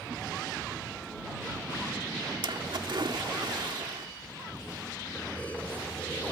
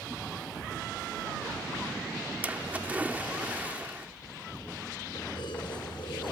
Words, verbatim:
(no speech)